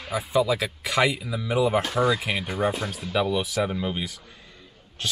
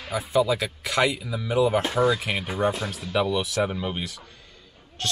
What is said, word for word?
I felt like a kite in the middle of a hurricane, to reference the double oh seven movies.